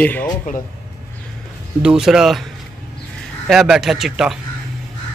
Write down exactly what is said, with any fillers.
दूसरा यह बैठा चिट्टा।